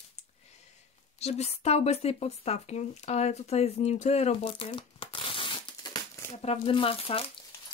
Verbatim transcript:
żeby stał bez tej podstawki, ale tutaj z nim tyle roboty, naprawdę masa.